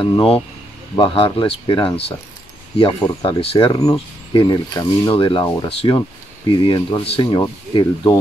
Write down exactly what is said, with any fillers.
a no bajar la esperanza y a fortalecernos en el camino de la oración, pidiendo al Señor el don